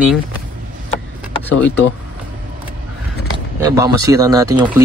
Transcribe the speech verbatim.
So ito, eh, baka masira natin yung